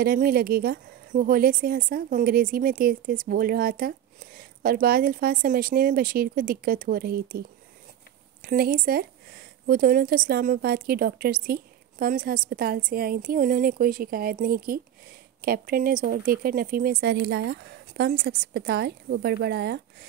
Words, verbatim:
शर्म ही लगेगा। वो हौले से हंसा। वो अंग्रेज़ी में तेज़ तेज़ बोल रहा था और बाद अल्फाज समझने में बशीर को दिक्कत हो रही थी। नहीं सर, वो दोनों तो इस्लामाबाद की डॉक्टर्स थी, पम्स अस्पताल से आई थी, उन्होंने कोई शिकायत नहीं की। कैप्टन ने ज़ोर देकर नफ़ी में सर हिलाया। पम्स अस्पताल? वो बड़बड़ाया।